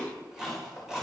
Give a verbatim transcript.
(no speech)